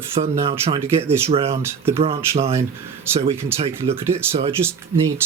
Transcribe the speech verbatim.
fun now trying to get this round the branch line so we can take a look at it. So I just need